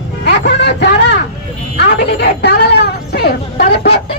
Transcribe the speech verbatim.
এখনো যারা আওয়ামী লীগের দালালে আসছে তাদের